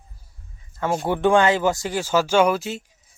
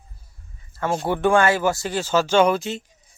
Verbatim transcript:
ଆମ ଗୁଡୁମା ଆଇ ବସିକି ସଜ ହେଉଛି